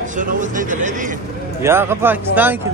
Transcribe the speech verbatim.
شنو هو زيد العيدين؟ يا باكستان